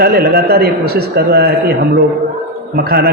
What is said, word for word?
लगातार ये कोशिश कर रहा है कि हम लोग मखाना